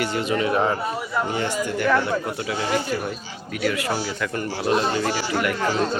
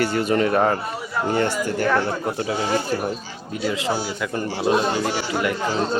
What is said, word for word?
KG ওজনের আর নিয়ে আসতে দেখা যাক কত টাকা বিক্রি হয়। ভিডিওর সঙ্গে থাকুন, ভালো লাগলে ভিডিওটি লাইক করুন।